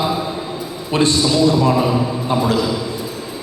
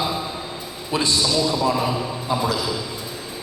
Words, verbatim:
ഒരു സമൂഹമാണ് നമ്മുടേത്.